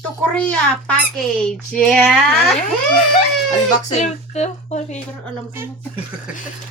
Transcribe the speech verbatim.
to Korea package. Yeah. Unboxing. Trip to Korea. Parang alam ko.